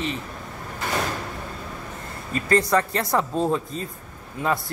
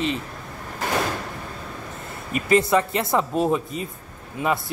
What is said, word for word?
E, e pensar que essa borra aqui nasceu